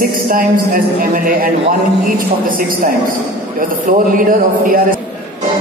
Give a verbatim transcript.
six times as an M L A and won each of the six times. He was the floor leader of T R S.